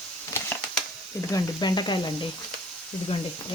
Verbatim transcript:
ఇదిగోండి బెండకాయలండి, ఇదిగోండి